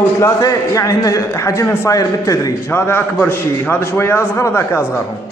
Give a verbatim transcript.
وثلاثة يعني هن حجمهم صاير بالتدريج، هذا أكبر شيء، هذا شوية أصغر، هذاك أصغرهم.